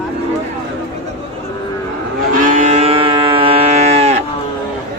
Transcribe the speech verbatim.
(no speech)